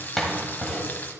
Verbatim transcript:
(no speech)